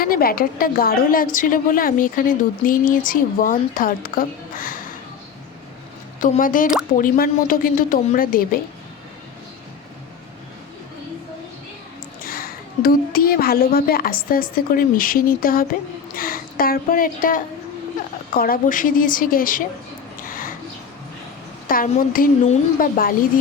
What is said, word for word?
এখানে ব্যাটারটা গাঢ় লাগছিল বলে আমি এখানে দুধ নিয়ে নিয়েছি ওয়ান থার্ড কাপ। তোমাদের পরিমাণ মতো কিন্তু তোমরা দেবে। দুধ দিয়ে ভালোভাবে আস্তে আস্তে করে মিশিয়ে নিতে হবে। তারপর একটা কড়া বসিয়ে দিয়েছি গ্যাসে, তার মধ্যে নুন বা বালি দিয়ে